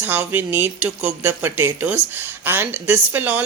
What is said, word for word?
how we need to cook the potatoes, and this will all